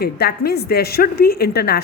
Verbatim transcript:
That means there should be international